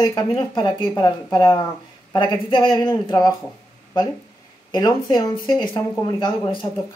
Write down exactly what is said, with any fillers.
de caminos para que, para, para, para que a ti te vaya bien en el trabajo, ¿vale? El once once está muy comunicado con estas dos